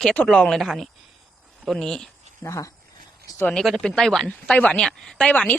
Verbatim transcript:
เคสทดลองเลยนะคะนี่ต้นนี้นะคะส่วนนี้ก็จะเป็นไต้หวันไต้หวันเนี่ยไต้หวันนี่